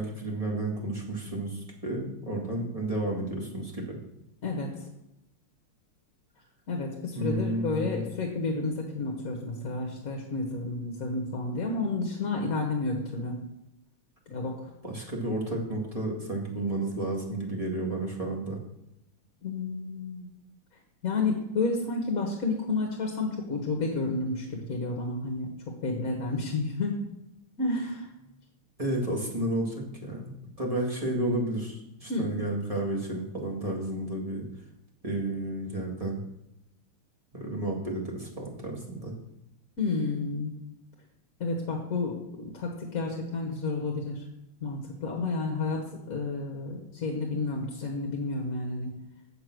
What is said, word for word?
filmlerden konuşmuşsunuz gibi oradan devam ediyorsunuz gibi. Evet. Evet, bir süredir böyle Hmm. sürekli birbirimize film atıyoruz mesela işte şunu izledim, bunu izledim falan diye ama onun dışına ilerlemiyor bir türlü diyalog. Başka bir ortak nokta sanki bulmanız lazım gibi geliyor bana şu anda. Hmm. Yani böyle sanki başka bir konu açarsam çok ucube görünürmüş gibi geliyor bana. Hani çok belli edermişim gibi. Evet, aslında ne olacak ki yani? Hatta belki şey de olabilir. İşte hani gel bir kahve içelim falan tarzında bir e, yerden e, muhabbet ederiz falan tarzında. Hmm. Evet bak bu taktik gerçekten güzel olabilir. Mantıklı ama yani hayat e, şeyini de bilmiyorum, düzenini bilmiyorum yani. Hani